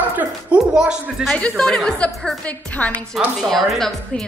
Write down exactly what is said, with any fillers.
After, who washes the dishes? I just thought it was the perfect timing to this video because I was cleaning